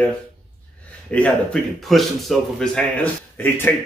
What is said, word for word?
He had to freaking push himself with his hands. He taped